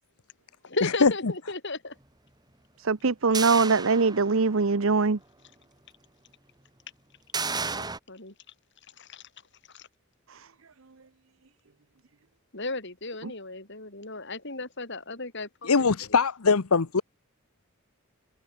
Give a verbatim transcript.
So people know that they need to leave when you join. Funny. They already do anyway. They already know it. I think that's why that other guy posted. It will stop them from flipping.